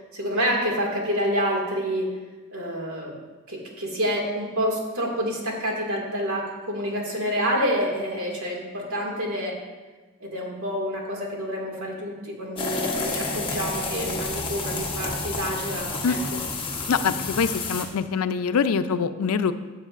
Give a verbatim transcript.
secondo me anche far capire agli altri eh, che, che si è un po' troppo distaccati da, dalla comunicazione reale è, cioè, è importante ed è, ed è un po' una cosa che dovremmo fare tutti quando ci accorgiamo che una persona di parte esagera. Ecco. No, ma perché poi se siamo nel tema degli errori io trovo un errore